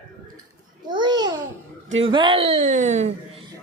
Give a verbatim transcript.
Twelve.